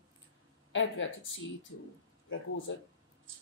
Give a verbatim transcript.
Adriatic Sea to Ragusa